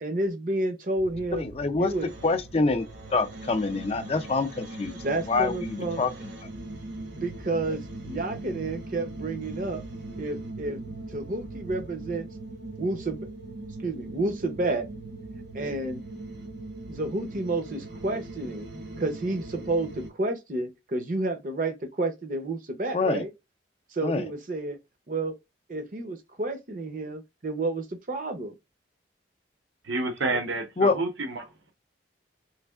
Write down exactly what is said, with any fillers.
and it's being told him. Wait, like, what's the questioning stuff coming in? I, that's why I'm confused. That's why are we even from, talking about it? Because Yakanan kept bringing up if if Tahuti represents Wu Sabat, excuse me, Wu Sabat, and Zahutimos is questioning because he's supposed to question because you have the right to question in Wu Sabat, right? right? So right. he was saying, well, if he was questioning him, then what was the problem? He was saying that Zahutimos